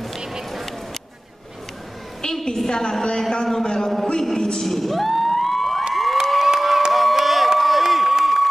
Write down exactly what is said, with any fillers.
In pista l'atleta numero quindici.